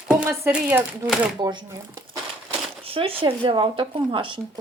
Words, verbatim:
Кома-сири я дуже обожнюю. Що ще взяла? Отаку машеньку.